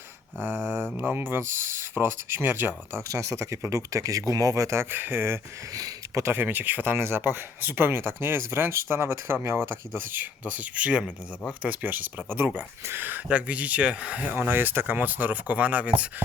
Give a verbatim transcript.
no mówiąc wprost, śmierdziała, tak? Często takie produkty, jakieś gumowe, tak, potrafią mieć jakiś fatalny zapach. Zupełnie tak nie jest, wręcz ta nawet chyba miała taki dosyć, dosyć przyjemny ten zapach. To jest pierwsza sprawa. Druga, jak widzicie, ona jest taka mocno rowkowana, więc